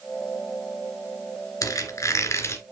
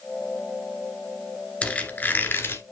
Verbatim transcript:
(no speech)